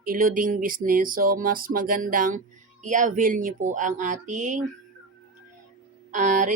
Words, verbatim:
eluding business. So, mas magandang i-avail niyo po ang ating uh,